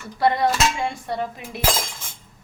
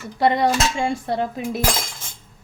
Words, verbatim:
సూపర్గా ఉంది ఫ్రెండ్స్ సర్వపిండి.